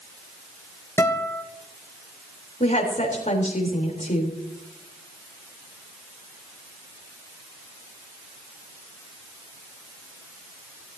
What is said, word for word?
We had such fun choosing it too.